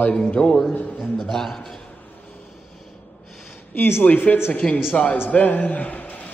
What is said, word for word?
Sliding door in the back. Easily fits a king-size bed.